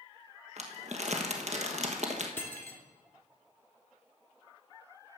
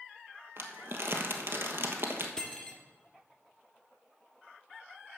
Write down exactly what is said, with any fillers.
(no speech)